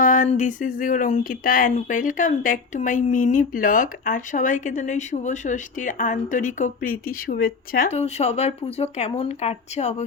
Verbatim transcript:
This is your Ankita and welcome back to my mini blog. আর সবাইকে জানাই শুভ ষষ্ঠীর আন্তরিক ও প্রীতি শুভেচ্ছা। তো সবার পুজো কেমন কাটছে অবশ্যই